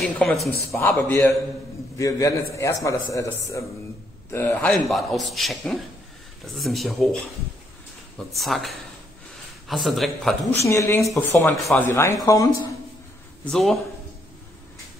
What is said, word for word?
Kommen wir zum Spa, aber wir, wir werden jetzt erstmal das, das ähm, äh, Hallenbad auschecken. Das ist nämlich hier hoch. So, zack. Hast du direkt ein paar Duschen hier links, bevor man quasi reinkommt. So.